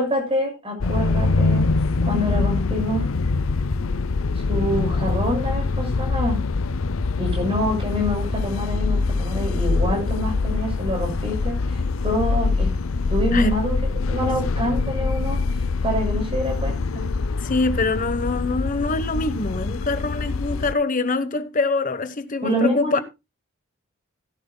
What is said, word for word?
Acuérdate, acuérdate cuando le rompimos su jarrón la vez pasada y que no, que a mí me gusta tomar, a mí me gusta tomar, igual tomaste en eso, lo rompiste, todo, estuvimos más que te semana buscándole uno para que no se diera cuenta. Sí, pero no, no, no, no, no es lo mismo. Un jarrón es un jarrón y un auto es peor. Ahora sí estoy más Lo mismo, preocupada.